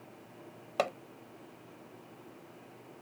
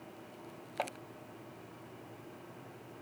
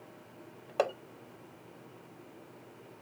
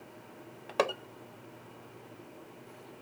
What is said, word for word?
(no speech)